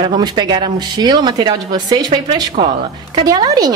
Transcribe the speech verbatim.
Agora vamos pegar a mochila, o material de vocês para ir para a escola. Cadê a Laurinha?